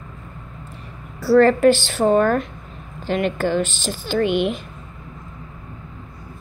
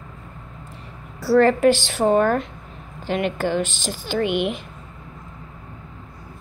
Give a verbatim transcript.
Grip is four, then it goes to three.